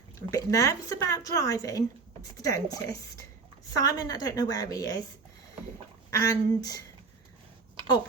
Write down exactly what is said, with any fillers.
I'm a bit nervous about driving to the dentist. Simon, I don't know where he is. And, oh,